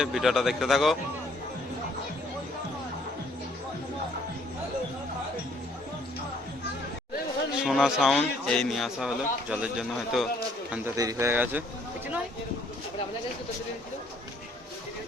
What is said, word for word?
ভিডিওটা দেখতে থাকো। সোনা সাউন্ড এই নিয়ে আসা হলো, জলের জন্য হয়তো আনতে দেরি হয়ে গেছে।